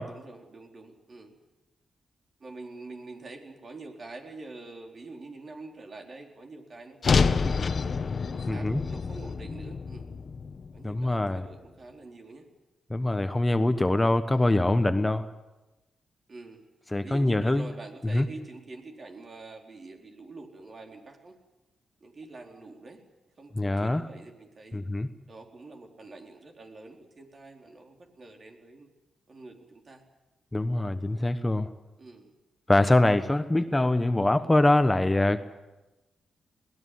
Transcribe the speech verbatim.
Đúng rồi, đúng, đúng, ừm. Mà mình mình mình thấy cũng có nhiều cái bây giờ, ví dụ như những năm trở lại đây có nhiều cái nó cũng nó Ừm khá hứm. nó không ổn định nữa, ừm. Có nhiều Đúng cái thay rồi. đổi cũng khá là nhiều nhá. Đúng rồi, không gian vũ trụ đâu có bao giờ ổn định đâu. Ừm, Sẽ ví có dụ như nhiều vừa thứ rồi bạn có ừm thấy hứm. cái chứng kiến cái cảnh mà bị bị lũ lụt ở ngoài miền Bắc không? Những cái làng nủ đấy, không câu chuyện Nhớ. như vậy thì mình Ừm thấy hứm. đó cũng là một phần ảnh hưởng rất là lớn của thiên tai mà nó bất ngờ đến với con người của chúng ta. Đúng rồi, chính xác luôn. Ừm. Và sau này có biết đâu những bộ óc đó đó lại, ờ